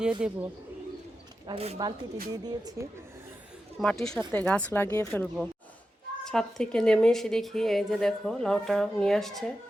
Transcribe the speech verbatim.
দিয়ে দেব। আগে বালতিতে দিয়ে দিয়েছি, মাটির সাথে গাছ লাগিয়ে ফেলবো। ছাদ থেকে নেমে এসে দেখি এই যে দেখো লাউটা নিয়ে আসছে।